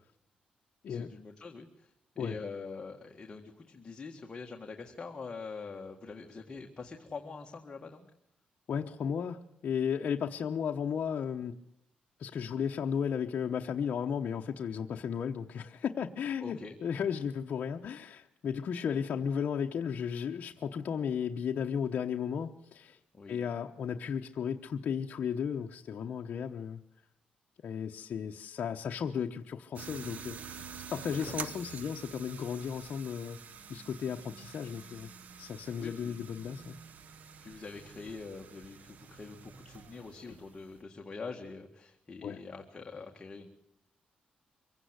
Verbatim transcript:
Et C'est heu une bonne chose, oui et ouais. heu et donc du coup, tu me disais ce voyage à Madagascar, heu, vous l'avez vous avez passé trois mois ensemble là-bas donc? Ouais, trois mois et elle est partie un mois avant moi, hem, parce que je voulais faire Noël avec, heu, ma famille normalement, mais en fait, heu, ils ont pas fait Noël donc OK. ouais, je l'ai fait pour rien. Mais du coup, je suis allé faire le nouvel an avec elle. Je je je prends tout le temps mes billets d'avion au dernier moment et Oui. heu, on a pu explorer tout le pays tous les deux, donc c'était vraiment agréable, heu et c'est ça ça change de la culture française donc heu, partager ça ensemble, c'est bien, ça permet de grandir ensemble, heu, de ce côté apprentissage donc heu, ça ça nous a Oui, donné des puis bonnes bases, ouais. puis vous avez créé, heu, vous avez vous créez beaucoup de souvenirs aussi autour de de ce voyage et heu Ouais. et ac acquérir une